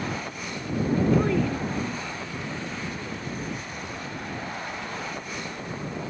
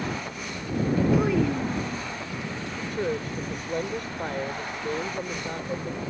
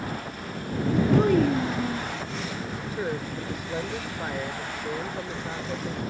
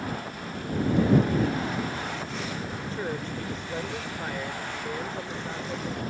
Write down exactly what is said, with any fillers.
Church, which is then inspired, is shown from the sunset